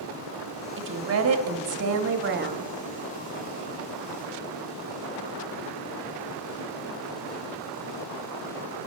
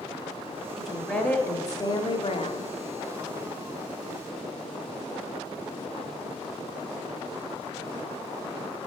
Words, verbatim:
Reddit and Stanley Brown.